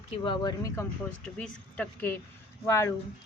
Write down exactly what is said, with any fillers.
किंवा वर्मी कंपोस्ट वीस टक्के वाळू